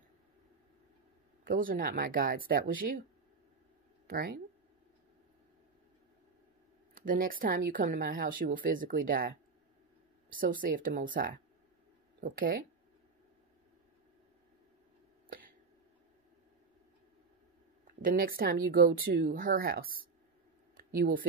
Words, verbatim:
Those are not my guides. That was you, right? The next time you come to my house, you will physically die. So saith the Most High. Okay? The next time you go to her house, you will